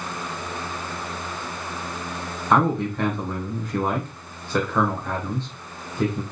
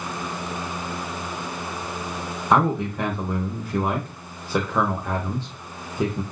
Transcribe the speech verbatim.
"I will be Pantaloon, if you like," said Colonel Adams, taking